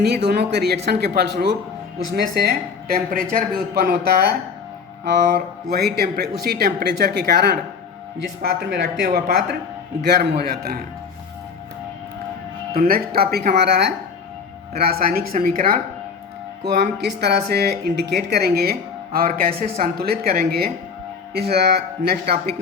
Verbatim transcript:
इन्हीं दोनों के रिएक्शन के फलस्वरूप उसमें से टेम्परेचर भी उत्पन्न होता है और वही टेम्परे उसी टेम्परेचर के कारण जिस पात्र में रखते हैं वह पात्र गर्म हो जाता है। तो नेक्स्ट टॉपिक हमारा है रासायनिक समीकरण को हम किस तरह से इंडिकेट करेंगे और कैसे संतुलित करेंगे, इस नेक्स्ट टॉपिक